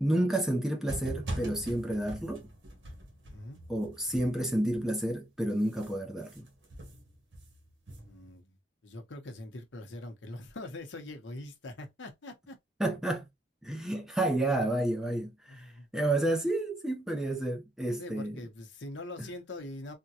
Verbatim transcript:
nunca sentir placer, pero siempre darlo, o siempre sentir placer, pero nunca poder darlo. Yo creo que sentir placer, aunque lo no de soy egoísta. Ah, ya, vaya, vaya. O sea, sí, sí podría ser. Sí, Este, porque pues, si no lo siento y no